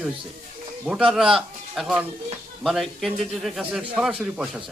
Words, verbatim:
হয়েছে, ভোটাররা এখন মানে ক্যান্ডিডেটের কাছে সরাসরি পয়সা চায়।